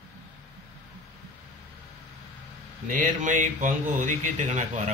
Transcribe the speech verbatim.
நேர்மை பங்கு ஒதுக்கீட்டு கணக்கு வர